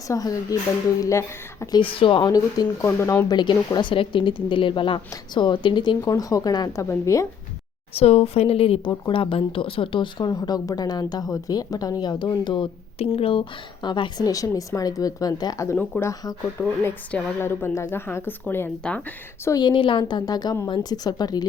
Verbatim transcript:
So ಹಾಗಾಗಿ ಬಂದು ಇಲ್ಲೇ ಅಟ್ಲೀಸ್ಟು ಅವನಿಗೂ ತಿಂದ್ಕೊಂಡು, ನಾವು ಬೆಳಗ್ಗೆನೂ ಕೂಡ ಸರಿಯಾಗಿ ತಿಂಡಿ ತಿಂದಿಲ್ಲವಲ್ಲ, ಸೊ ತಿಂಡಿ ತಿಂದ್ಕೊಂಡು ಹೋಗೋಣ ಅಂತ ಬಂದ್ವಿ. ಸೊ ಫೈನಲಿ ರಿಪೋರ್ಟ್ ಕೂಡ ಬಂತು. ಸೊ ತೋರಿಸ್ಕೊಂಡು ಹೊರಟೋಗ್ಬಿಡೋಣ ಅಂತ ಹೋದ್ವಿ. ಬಟ್ ಅವನಿಗೆ ಯಾವುದೋ ಒಂದು ತಿಂಗಳು ವ್ಯಾಕ್ಸಿನೇಷನ್ ಮಿಸ್ ಮಾಡಿದ್ವಿತ್ವಂತೆ, ಅದನ್ನು ಕೂಡ ಹಾಕ್ಕೊಟ್ರು. ನೆಕ್ಸ್ಟ್ ಯಾವಾಗಲಾದ್ರು ಬಂದಾಗ ಹಾಕಿಸ್ಕೊಳ್ಳಿ ಅಂತ. ಸೊ ಏನಿಲ್ಲ ಅಂತ ಅಂದಾಗ ಮನ್ಸಿಗೆ ಸ್ವಲ್ಪ ರಿಲೀಫ್